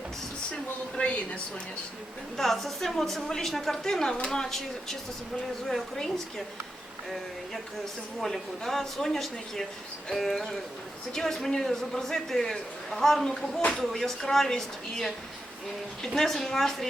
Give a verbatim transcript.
Це символ України, соняшник, так? Да? Так, це символ, символічна картина, вона чисто символізує українське, як символіку, да? Соняшники. Хотілося мені зобразити гарну погоду, яскравість і піднесений настрій.